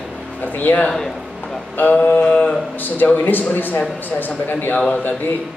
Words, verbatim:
Artinya uh, sejauh ini seperti saya, saya sampaikan di awal tadi,